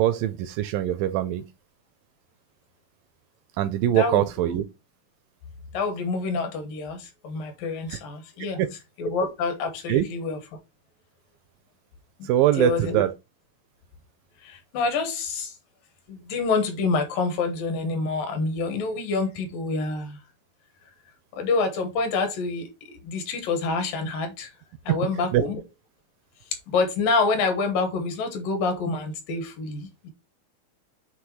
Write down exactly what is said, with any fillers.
impulsive decision you've ever made? And did it work That out would for you? that would be moving out of the house of my parents' house. Yes, it worked out Okay. absolutely well for. So what There led was to a that? no, I just didn't want to be in my comfort zone anymore. I'm young. You know, we young people, we are. Although at some point, I had to, the street was harsh and hard. I went back home. But now, when I went back home, it's not to go back home and stay fully.